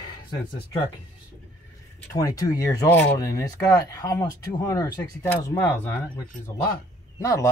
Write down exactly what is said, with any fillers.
since this truck is twenty-two years old, and it's got almost two hundred sixty thousand miles on it, which is a lot. Not a lot.